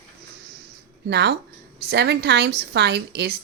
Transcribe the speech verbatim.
Now seven times five is